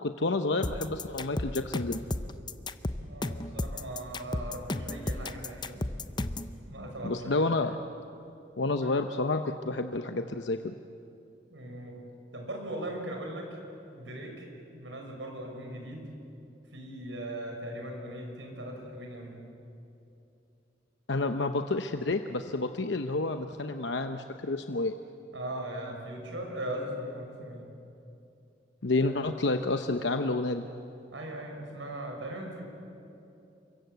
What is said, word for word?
كنت وانا صغير بحب اسمع مايكل جاكسون جدا. بس ده وانا وانا صغير بصراحة كنت بحب الحاجات اللي زي كده. مم، طب برضو والله ممكن اقول لك دريك منزل برضو ألبوم جديد، في آه، تقريبا اغنيتين ثلاثة حلوين قوي. انا ما بطيقش دريك، بس بطيء اللي هو متخانق معاه، مش فاكر اسمه ايه. اه يا فيوتشر، قصدي اسمه اسمه ايه. دي نوت لايك اس اللي كان عامل الاغنية دي. ايوه ايوه اسمها تقريبا في